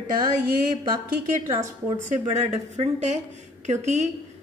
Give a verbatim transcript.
बेटा ये बाकी के ट्रांसपोर्ट से बड़ा डिफरेंट है, क्योंकि